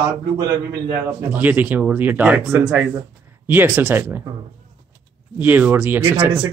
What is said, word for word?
Dark blue colour भी मिल जाएगा अपने पास। ये देखिए व्यूअर्स, ये डार्क एक्सेल साइज है, ये एक्सेल साइज में, ये व्यूअर्स ये एक्सेल साइज